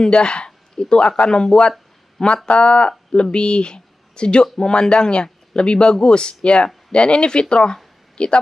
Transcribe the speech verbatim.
indah, itu akan membuat mata lebih sejuk memandangnya, lebih bagus ya. Dan ini fitrah. Kita